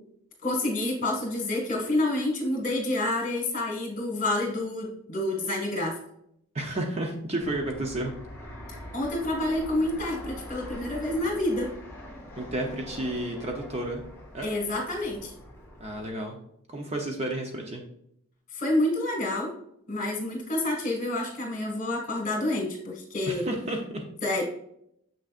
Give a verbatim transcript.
consegui, posso dizer que eu finalmente mudei de área e saí do vale do, do design gráfico. O que foi que aconteceu? Ontem eu trabalhei como intérprete pela primeira vez na vida. Intérprete e tradutora. É? Exatamente. Ah, legal. Como foi essa experiência pra ti? Foi muito legal, mas muito cansativo. Eu acho que amanhã eu vou acordar doente, porque, sério,